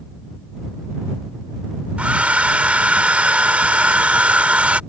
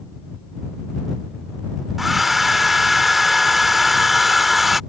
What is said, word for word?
(no speech)